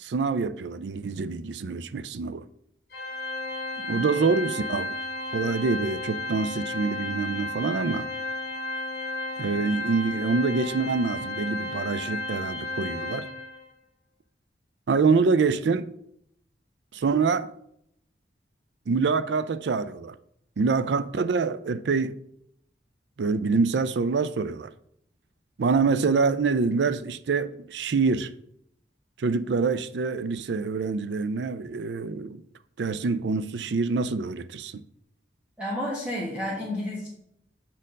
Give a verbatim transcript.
sınav yapıyorlar. İngilizce bilgisini ölçmek sınavı. O da zor bir sınav. Kolay değil, böyle çoktan seçmeli bilmem ne falan ama e, onu da geçmen lazım. Belli bir barajı herhalde koyuyorlar. Ay onu da geçtin. Sonra mülakata çağırıyorlar. Mülakatta da epey böyle bilimsel sorular soruyorlar. Bana mesela ne dediler? İşte şiir. Çocuklara işte lise öğrencilerine e, dersin konusu şiir, nasıl öğretirsin? Ama şey yani İngiliz